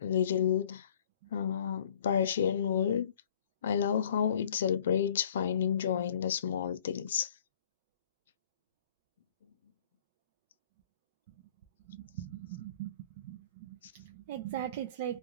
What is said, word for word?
little uh, Persian world. I love how it celebrates finding joy in the small things. Exactly, it's like